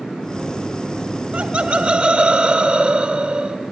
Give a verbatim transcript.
(no speech)